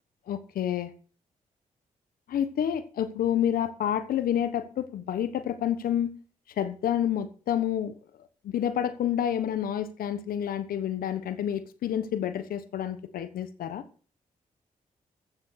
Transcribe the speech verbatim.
Okay. అయితే ఇప్పుడు మీరు ఆ పాటలు వినేటప్పుడు బయట ప్రపంచం శబ్దాన్ని మొత్తము వినపడకుండా ఏమైనా నాయిస్ క్యాన్సెలింగ్ లాంటివి వినడానికి అంటే మీ ఎక్స్‌పీరియన్స్‌ని బెటర్ చేసుకోవడానికి ప్రయత్నిస్తారా?